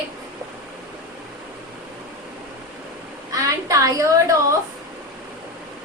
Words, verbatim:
and tired of